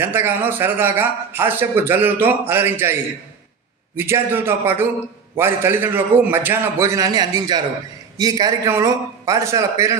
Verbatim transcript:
ఎంతగానో సరదాగా హాస్యపు జల్లులతో అలరించాయి. విద్యార్థులతో పాటు వారి తల్లిదండ్రులకు మధ్యాహ్న భోజనాన్ని అందించారు. ఈ కార్యక్రమంలో పాఠశాల పేరెంట్స్